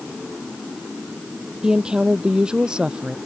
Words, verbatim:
He encountered the usual suffering.